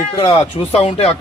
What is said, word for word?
ఇక్కడ చూస్తూ ఉంటే